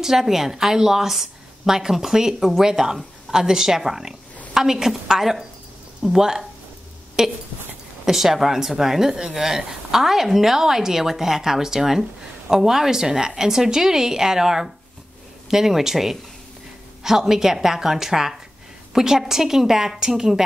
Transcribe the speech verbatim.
it up again, I lost my complete rhythm of the chevroning. I mean, I don't, what, it, the chevrons were going, I have no idea what the heck I was doing or why I was doing that. And so Judy at our knitting retreat helped me get back on track. We kept ticking back, tinking back.